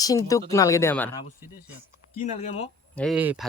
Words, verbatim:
Sintuk nalge dia mar. Ki nalge mo? Eh